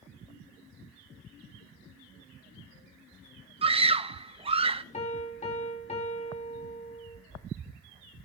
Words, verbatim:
(no speech)